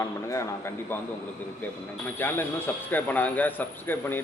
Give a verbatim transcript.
பண்ணுங்கள், நான் கண்டிப்பாக வந்து உங்களுக்கு ரிப்ளை பண்ணேன். நம்ம சேனலை இன்னும் சப்ஸ்கிரைப் பண்ணாங்க, சப்ஸ்கிரைப் பண்ணி